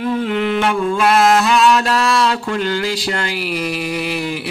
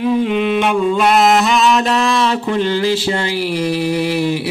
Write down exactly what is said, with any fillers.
إن الله على كل شيء